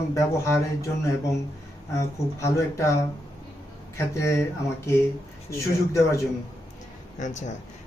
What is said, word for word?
ব্যবহারের জন্য এবং খুব ভালো একটা ক্ষেত্রে আমাকে সুযোগ দেওয়ার জন্য। আচ্ছা,